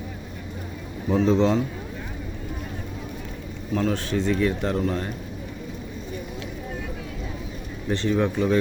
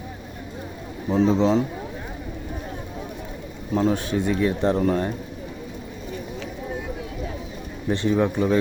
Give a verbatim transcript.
বন্ধুগণ, মানুষ রিজিকের তাড়নায় বেশিরভাগ লোকের